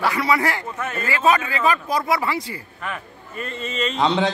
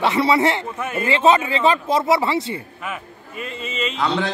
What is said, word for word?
তার মানে record record পরপর ভাঙছে।